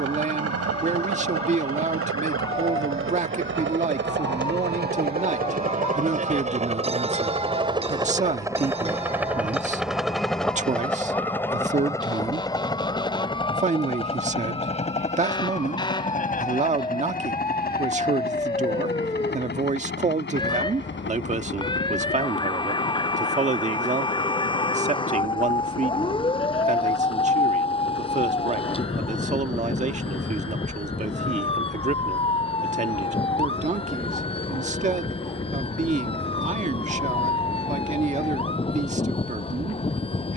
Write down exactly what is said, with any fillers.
land where we shall be allowed to make all the racket we like from morning till night. Pinocchio did not answer, but sighed deeply, once, twice, a third time. Finally he said, at that moment a loud knocking was heard at the door, and a voice called to them. No person was found, however, to follow the example, excepting one freedman and a centurion of the first rank, at the solemnization of whose nuptials both he and Agrippina attended. Or donkeys, instead of being iron-shod like any other beast of burden,